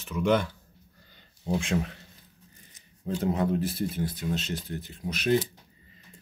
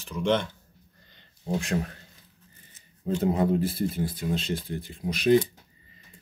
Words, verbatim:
труда. В общем, в этом году в действительности нашествие этих мышей